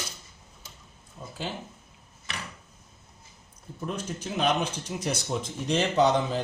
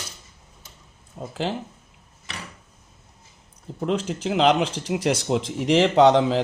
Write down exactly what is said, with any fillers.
Okay, ఇప్పుడు stitching normal stitching చేసుకోవచ్చు ఇదే పాదం మీద.